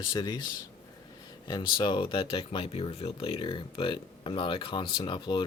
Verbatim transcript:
cities, and so that deck might be revealed later, but I'm not a constant uploader.